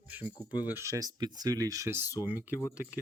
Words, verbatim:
В общем, купили шесть підсилій, шесть соміків отаких.